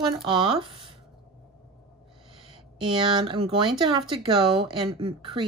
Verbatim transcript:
one off. And I'm going to have to go and create